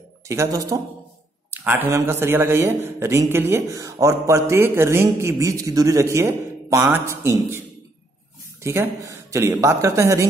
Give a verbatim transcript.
ठीक है दोस्तों, आठ एम एम का सरिया लगाइए रिंग के लिए और प्रत्येक रिंग की बीच की दूरी रखिए पांच इंच। ठीक है, चलिए बात करते हैं रिंग